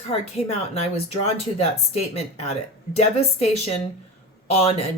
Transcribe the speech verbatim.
card came out and I was drawn to that statement at it. Devastation on a